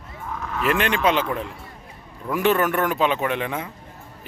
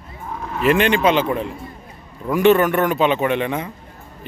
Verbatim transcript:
ఎన్నెన్ని పళ్ళ కోడలు? రెండు రెండు రెండు పళ్ళ కోడలేనా?